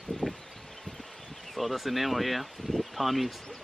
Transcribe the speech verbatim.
So that's the name right here, Tommy's